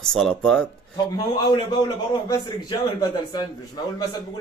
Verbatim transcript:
السلطات. طب ما هو اولى باولى بروح بسرق شامل بدل ساندويش، ما هو المثل بيقول